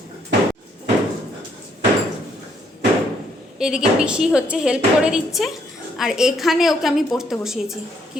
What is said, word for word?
এদিকে পিসি হচ্ছে হেল্প করে দিচ্ছে, আর এখানে ওকে আমি পড়তে বসিয়েছি। কি